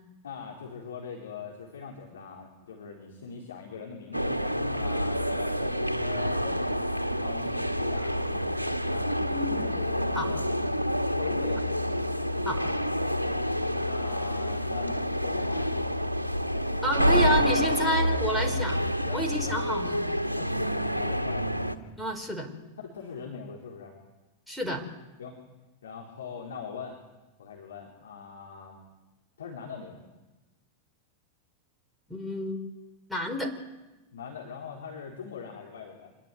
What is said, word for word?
那就是说这个是非常简单啊，就是你心里想一个人的名字，然后呢过来写一些，然后你写呀，然后好，好，啊，可以啊，你先猜，我来想，我已经想好了。啊，是的，他他是人名字是不是？是的，行，然后那我问，我开始问啊，他是男的女的？嗯，男的，男的，然后他是中国人还是外国人？